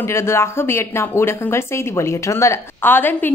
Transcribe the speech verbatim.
கொண்டிருந்ததாக வியட்நாம் ஊடகங்கள் செய்தி வெளியிட்டிருந்தன. அதன்